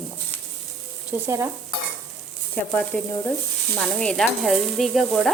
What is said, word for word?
చూసారా, చపాతీ నూడిల్స్ మనం ఇలా హెల్తీగా కూడా